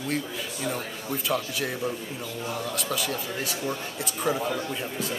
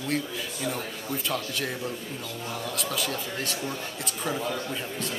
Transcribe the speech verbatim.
We, you know, we've talked to Jay about, you know, uh, especially after they score, it's critical that we have possession.